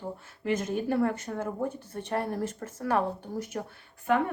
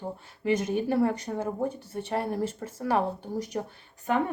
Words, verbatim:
то між рідними, якщо на роботі, то, звичайно, між персоналом. Тому що саме